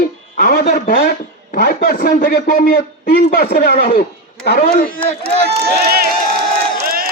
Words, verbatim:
আমাদের VAT five percent থেকে কমিয়ে তিন পার্সেন্ট আনা হোক, কারণ